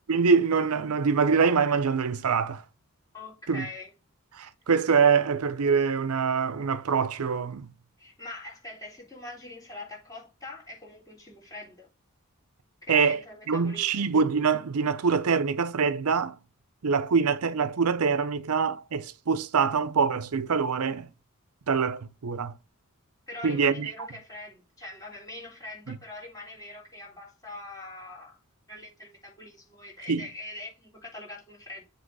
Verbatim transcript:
Quindi non, non dimagrirai mai mangiando l'insalata. Ok. Tu- Questo è, è per dire una- un approccio. Ma aspetta, e se tu mangi l'insalata cotta è comunque un cibo freddo, che È, aumenta il è un metabolismo. cibo di, na- di natura termica fredda, la cui nat- natura termica è spostata un po' verso il calore dalla cottura. Però Quindi è... rimane vero che è freddo, cioè vabbè, meno freddo, però rimane vero che abbassa, rallenta il metabolismo ed, ed è, Sì, ed è comunque catalogato come freddo.